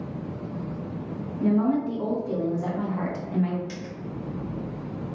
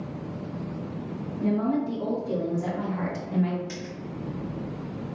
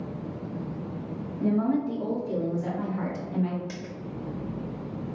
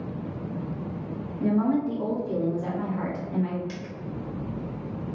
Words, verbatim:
In a moment, the old feeling was at my heart, and my